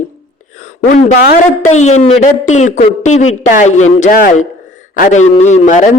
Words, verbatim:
உன் பாரத்தை என்னிடத்தில் கொட்டிவிட்டாய் என்றால் அதை நீ மறந்து